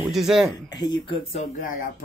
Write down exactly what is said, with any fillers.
What you saying? You cook so good, I got